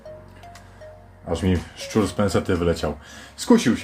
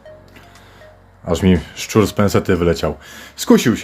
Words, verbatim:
Aż mi szczur z pensety wyleciał. Skusił się.